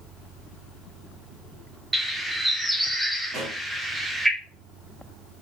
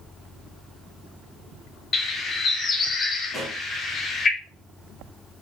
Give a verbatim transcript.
(no speech)